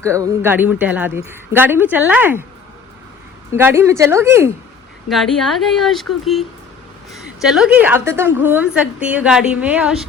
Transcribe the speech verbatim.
गाड़ी में टहला दे। गाड़ी में चलना है, गाड़ी में चलोगी? गाड़ी आ गई औशको की, चलोगी? अब तो तुम घूम सकती हो गाड़ी में। औश